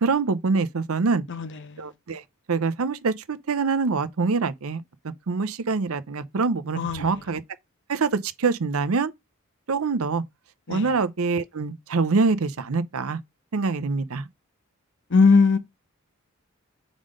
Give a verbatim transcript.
그런 부분에 있어서는 아 네. 또 네 저희가 사무실에 출퇴근하는 거와 동일하게 어떤 근무 시간이라든가 그런 부분을 좀 아 네. 정확하게 딱 회사도 지켜준다면 쪼금 더 네. 원활하게 좀 잘 운영이 되지 않을까 생각이 됩니다. 음.